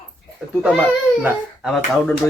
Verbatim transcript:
તું તમાર ના આમાં કાળો દંડો